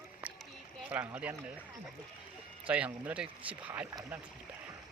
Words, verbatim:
ฝรั่งเขาเลี้ยงเนื้อใจหังก็ไม่ได้ชิบหายแบบนั้น